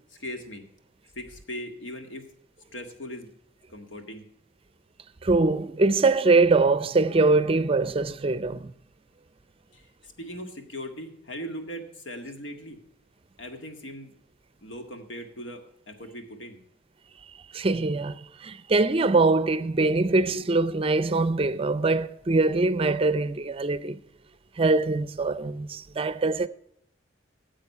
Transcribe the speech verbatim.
scares me. Fixed pay, even if stressful, is comforting. True, it's a trade off security versus freedom. Speaking of security, have you looked at salaries lately? Everything seems low compared to the effort we put in. Yeah. Tell me about it. Benefits look nice on paper but barely matter in reality. Health insurance. That doesn't